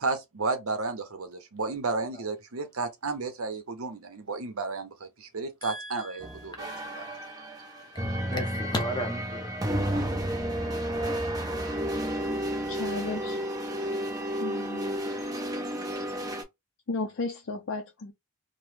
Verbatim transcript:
پس باید برایند داخل بازی باشه. با این برایندی که داره پیش میره قطعا بهت رأی یک و دو میدم. یعنی با این برایند بخوای پیش بری قطعا رأی یک و دو بهت میدم. نوفش صحبت کن.